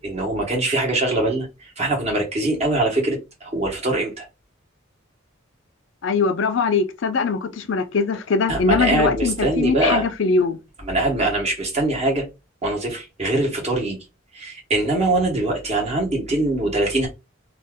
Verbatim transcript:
ان هو ما كانش في حاجه شاغله بالنا، فاحنا كنا مركزين قوي على فكره هو الفطار امتى. ايوه، برافو عليك. تصدق انا ما كنتش مركزه في كده، ما انا انما قاعد دلوقتي انت في مستني مية حاجه بقى، في اليوم. ما انا قاعد انا مش مستني حاجه وانا طفل غير الفطار يجي. انما وانا دلوقتي انا عندي مئتين وثلاثين